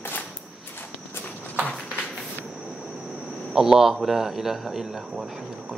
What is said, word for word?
Allahu la ilaha illa huwal hayyul qayyum.